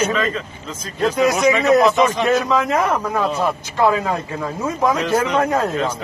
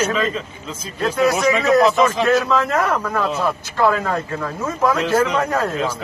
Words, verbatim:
Եթե սեգն է այսօր Գերմանիա մնացած, չկարենայի գնային, նույն բանը Գերմանիա է անը։